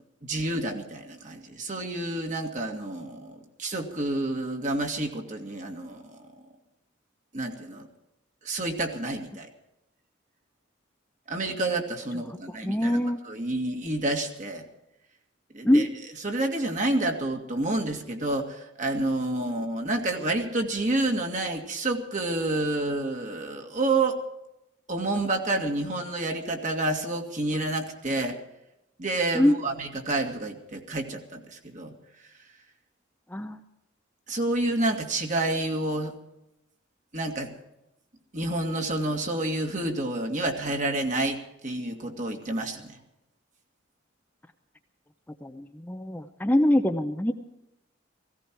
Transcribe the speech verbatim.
自由だみたいな感じで、そういうなんかあの規則がましいことにあのなんていうの沿いたくないみたい。アメリカだったらそんなことないみたいなことを言い、言い出して、で、それだけじゃないんだと、と思うんですけど、あの、なんか割と自由のない規則をおもんばかる日本のやり方がすごく気に入らなくて、で、もうアメリカ帰るとか言って帰っちゃったんですけど、あ、そういうなんか違いを、なんか日本のその、そういう風土には耐えられないっていうことを言ってましたね。なるほどね。もうわからないでもない